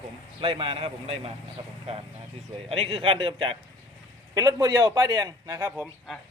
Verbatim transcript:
ผมไล่มานะครับผมไล่มานะครับผมคานนะสวยๆอันนี้คือคานเดิมจากเป็นรถโมเดลป้ายแดงนะครับผมอ่ะ